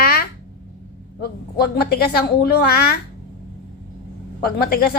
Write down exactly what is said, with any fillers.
Ha? Wag, wag matigas ang ulo ha. Wag matigas